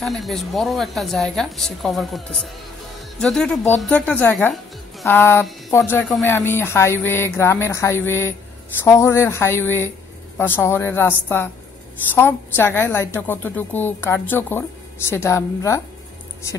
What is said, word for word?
এখানে বেশ বড় একটা জায়গা সে কভার করতেছে। যদিও একটু বদ্ধ একটা জায়গা, পর্যায়ক্রমে আমি হাইওয়ে, গ্রামের হাইওয়ে, শহরের হাইওয়ে বা শহরের রাস্তা সব জায়গায় লাইটটা কতটুকু কার্যকর সেটা আমরা